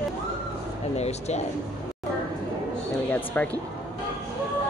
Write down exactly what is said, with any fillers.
And there's Jen. And we got Sparky.